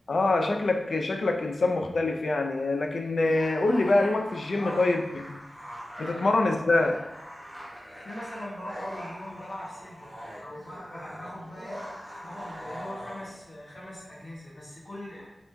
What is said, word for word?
اه، شكلك شكلك انسان مختلف يعني. لكن آه، قول لي بقى يومك في الجيم طيب، بتتمرن ازاي؟ انا مثلا بروح اول اليوم بلعب صدر، او ب- ب- باخد بقى باخد اللي هو خمس خمس اجهزه بس. كل